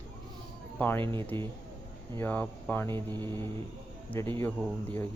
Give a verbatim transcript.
ਪਾਣੀ ਨੀਤੀ ਜਾਂ ਪਾਣੀ ਦੀ ਜਿਹੜੀ ਉਹ ਹੁੰਦੀ ਹੈਗੀ